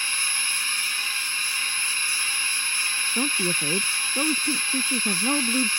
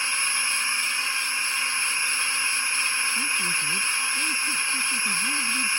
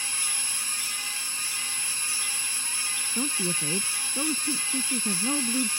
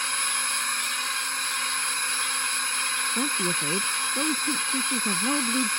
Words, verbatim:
Don't be afraid. Those pink creatures have no bleed